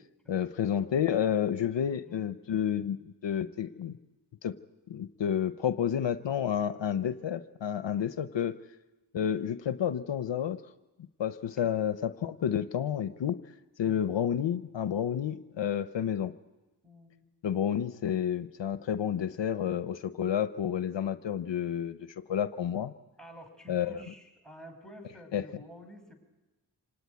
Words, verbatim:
euh, présenter. Euh, je vais euh, te, te, te, te- te proposer maintenant un, un dessert, un, un dessert que euh, je prépare de temps à autre parce que ça, ça prend un peu de temps et tout. C'est le brownie, un brownie euh, fait maison. Le brownie, c'est, c'est un très bon dessert euh, au chocolat pour les amateurs de, de chocolat comme moi. Alors, tu Euh, touches à un point faible. Le brownie, c'est...